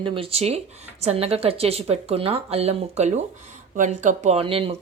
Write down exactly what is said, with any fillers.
ఎండుమిర్చి, సన్నగా కట్ చేసి పెట్టుకున్న అల్లం ముక్కలు, వన్ కప్ ఆనియన్ ముక్క,